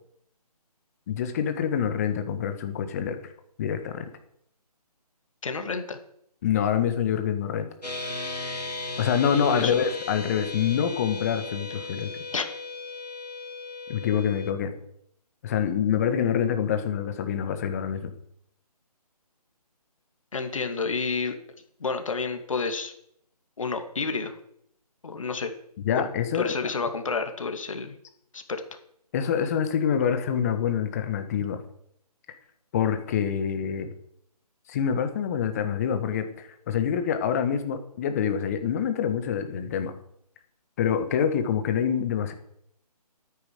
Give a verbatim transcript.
Yo es que no creo que nos renta comprarse un coche eléctrico directamente. ¿Que no renta? No, ahora mismo yo creo que no renta. O sea, no, no, al Eso. revés, al revés, no comprarse un coche eléctrico. Me equivoqué, me equivoqué. O sea, me parece que no renta comprarse una gasolina o gasoil ahora mismo. Entiendo. Y bueno, también puedes uno híbrido. O no sé. Ya, Bueno, tú eso, eres el que se lo va a comprar, tú eres el experto. eso, eso sí que me parece una buena alternativa. Porque sí, me parece una buena alternativa. Porque, o sea, yo creo que ahora mismo, ya te digo, o sea, ya- no me entero mucho de- del tema. Pero creo que como que no hay demasiado.